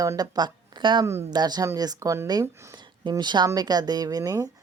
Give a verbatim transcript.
ఉంటే పక్కా దర్శనం చేసుకోండి నిమిషాంబికా దేవిని.